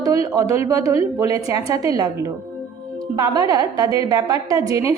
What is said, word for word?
বদল অদল বদল বলে চেঁচাতে লাগলো। বাবারা তাদের ব্যাপারটা জেনে